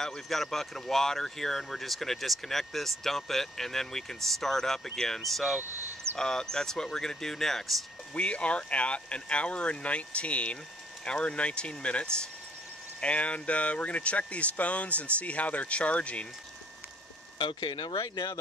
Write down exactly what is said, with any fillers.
We've got a bucket of water here, and we're just going to disconnect this, dump it, and then we can start up again. So uh, that's what we're going to do next. We are at an hour and nineteen, hour and nineteen minutes, and uh, we're going to check these phones and see how they're charging. Okay, now right now the